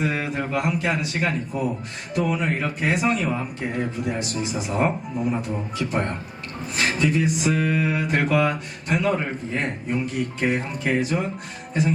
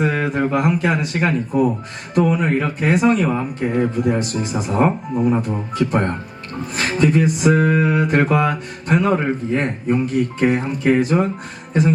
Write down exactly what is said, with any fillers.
들과 함께하는 시간이고 또 오늘 이렇게 혜성이와 함께 무대할 수 있어서 너무나도 기뻐요. 비비에스들과 배너를 위해 용기 있게 함께해준 혜성이